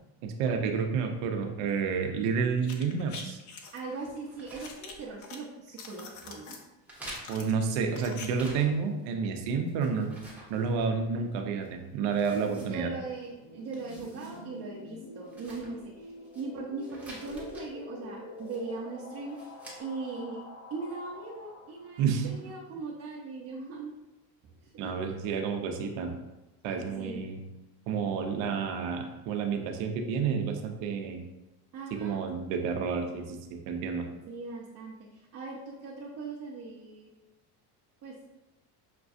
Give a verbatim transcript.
Espérate, creo que me acuerdo. Eh, Little Nightmares. Algo así, sí, eso es como terror psico- psicológico, ¿no? Pues no sé, o sea, yo lo tengo en mi Steam, pero no, no lo he jugado nunca, fíjate. No le he dado la Yo lo oportunidad. he, yo lo he jugado y lo he visto, imagínense, ni, por, ni porque yo lo juegue, o sea, veía un stream y, y me daba miedo y no era de miedo como tal y yo, ay, No, a veces sí da como cosita. O sea, es sí, muy. Como la, como la ambientación que tiene es bastante. Sí, ajá, como de terror, sí, sí, sí, te entiendo. sí, bastante. A ver, ¿tú qué otro juegos así, pues?